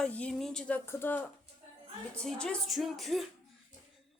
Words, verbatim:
yirminci dakikada bitireceğiz çünkü